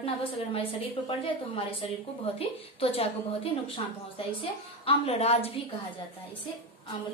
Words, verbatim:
ना बस अगर हमारे शरीर पर पड़ जाए तो हमारे शरीर को बहुत ही, त्वचा को बहुत ही नुकसान पहुंचता है। इसे अम्लराज भी कहा जाता है, इसे अम्ल